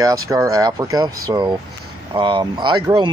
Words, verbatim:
Madagascar, Africa. So um, I grow